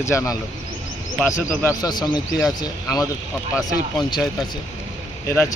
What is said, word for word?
জানালো পাশে তো ব্যবসা সমিতি আছে, আমাদের পাশেই পঞ্চায়েত আছে, এরা